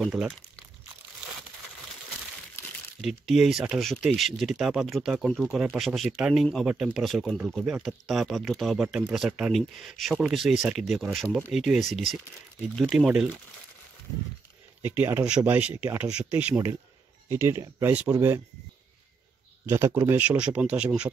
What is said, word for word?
Controller. এটি TH আঠারোশো তেইশ, যেটি তাপ আর্দ্রতা কন্ট্রোল করার পাশাপাশি টার্নিং ওভার টেম্পারেচার কন্ট্রোল করবে, অর্থাৎ তাপ আর্দ্রতা ওভার টেম্পারেচার টার্নিং সকল কিছু এই সার্কিট দিয়ে করা সম্ভব। এইটিও এসিডিসি। এই দুটি মডেল, একটি আঠারোশো বাইশ, একটি আঠারোশো তেইশ মডেল। এটির প্রাইস পড়বে যথাক্রমে ষোলোশো পঞ্চাশ এবং